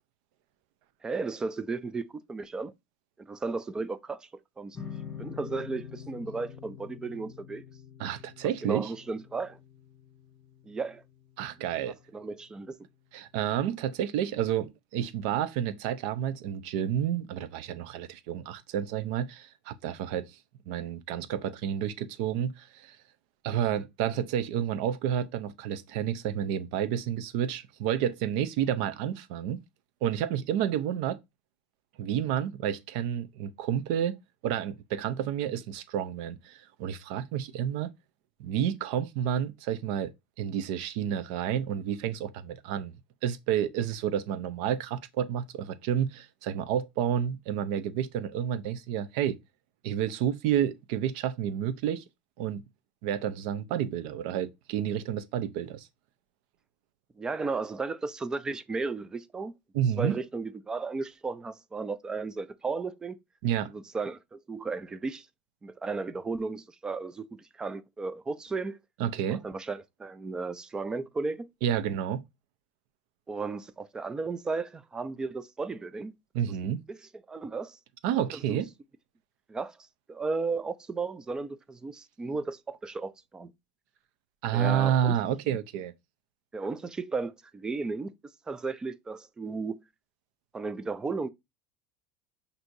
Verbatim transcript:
Hey, das hört sich definitiv gut für mich an. Interessant, dass du direkt auf Kraftsport kommst. Ich bin tatsächlich ein bisschen im Bereich von Bodybuilding unterwegs. Ach, Was genau tatsächlich? möchtest du denn fragen? Ja, Ach, geil. was genau möchtest du denn wissen? Ähm, tatsächlich, also ich war für eine Zeit damals im Gym, aber da war ich ja noch relativ jung, achtzehn, sag ich mal, hab da einfach halt mein Ganzkörpertraining durchgezogen. Aber dann tatsächlich irgendwann aufgehört, dann auf Calisthenics, sag ich mal, nebenbei ein bisschen geswitcht. Wollte jetzt demnächst wieder mal anfangen. Und ich habe mich immer gewundert, wie man, weil ich kenne einen Kumpel oder ein Bekannter von mir ist ein Strongman. Und ich frage mich immer, wie kommt man, sag ich mal, in diese Schiene rein und wie fängst du auch damit an? Ist, bei, ist es so, dass man normal Kraftsport macht, so einfach Gym, sag ich mal, aufbauen, immer mehr Gewichte und dann irgendwann denkst du dir, hey, ich will so viel Gewicht schaffen wie möglich und werde dann sozusagen Bodybuilder oder halt geh in die Richtung des Bodybuilders. Ja, genau. Also da gibt es tatsächlich mehrere Richtungen. Die zwei Mhm. Richtungen, die du gerade angesprochen hast, waren auf der einen Seite Powerlifting. Also Ja. sozusagen, ich versuche ein Gewicht mit einer Wiederholung so, stark, so gut ich kann äh, hochzuheben. Das Okay. macht dann wahrscheinlich dein äh, Strongman-Kollege. Ja, genau. Und auf der anderen Seite haben wir das Bodybuilding. Das ist ein Mhm. bisschen anders. Ah, Da okay. versuchst du nicht die Kraft äh, aufzubauen, sondern du versuchst nur das Optische aufzubauen. Der Ah, okay, Unterschied, okay. der Unterschied beim Training ist tatsächlich, dass du von den Wiederholungen